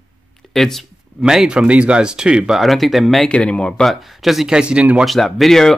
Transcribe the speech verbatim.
it's made from these guys too, but I don't think they make it anymore. But just in case you didn't watch that video,